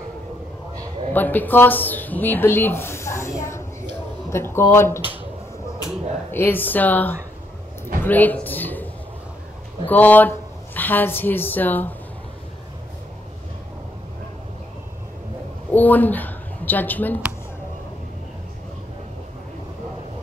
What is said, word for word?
But because we believe that God is uh, great, God has His uh, own judgment.